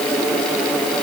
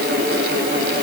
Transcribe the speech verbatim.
(no speech)